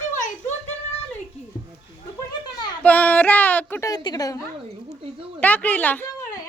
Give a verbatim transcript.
रा कुठं तिकडं टाकळीला